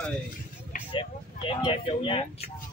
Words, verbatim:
Dẹp dẹp dẹp vô nha.